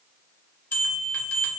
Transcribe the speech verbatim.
(no speech)